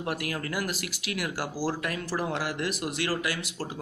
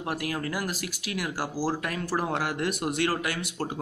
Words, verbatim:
பார்த்தீங்க அப்படின்னா இந்த சிக்ஸ்டீன் இருக்கு, அப்போ ஒரு டைம் கூட வராது. ஸோ ஜீரோ டைம்ஸ் போட்டுக்கோங்க.